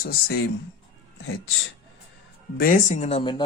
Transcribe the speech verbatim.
so same H base இங்கே நம்ம என்ன